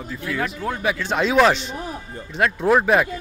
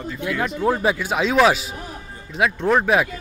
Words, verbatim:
The face. It is not rolled back. It is eyewash. Yeah. It is not rolled back.